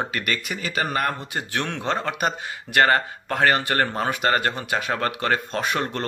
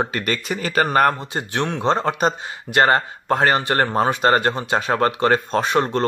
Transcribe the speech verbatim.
ঘরটি দেখছেন এটার নাম হচ্ছে জুম ঘর, অর্থাৎ যারা পাহাড়ি অঞ্চলের মানুষ তারা যখন চাষাবাদ করে ফসলগুলো